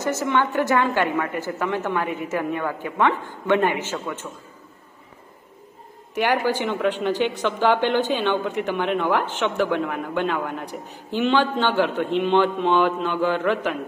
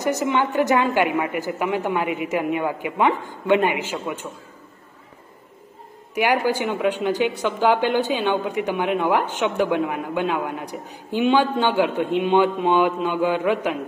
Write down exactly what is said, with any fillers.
છે માત્ર જાણકારી માટે છે, તમે તમારી રીતે અન્ય વાક્ય પણ બનાવી શકો છો। ત્યાર પછીનો પ્રશ્ન છે, એક શબ્દ આપેલો છે, એના ઉપરથી તમારે નવા શબ્દ બનવાના બનાવવાના છે। હિંમતનગર, તો હિંમત, મત, નગર, રતન,